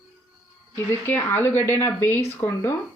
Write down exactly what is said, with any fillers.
ಇದಕ್ಕೆ ಆಲೂಗಡ್ಡೆನ ಬೇಯಿಸ್ಕೊಂಡು